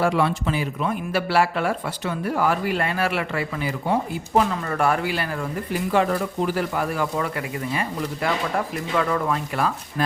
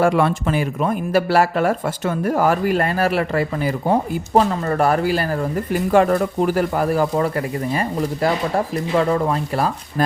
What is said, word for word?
Colour launch பண்ணியிருக்கிறோம். இந்த black colour first வந்து ஆர்வி லைனரில் ட்ரை பண்ணியிருக்கோம். இப்போ நம்மளோட ஆர்வி லைனர் வந்து ஃபிலிம் கார்டோட கூடுதல் பாதுகாப்போடு கிடைக்குதுங்க. உங்களுக்கு தேவைப்பட்டால் ஃபிலிம் கார்டோடு வாங்கிக்கலாம்.